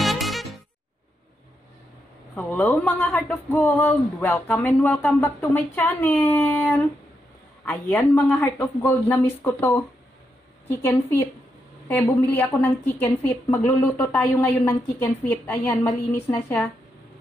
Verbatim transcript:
Hello mga Heart of Gold! Welcome and welcome back to my channel! Ayan mga Heart of Gold, na-miss ko to. Chicken feet. Kaya bumili ako ng chicken feet. Magluluto tayo ngayon ng chicken feet. Ayan, malinis na siya.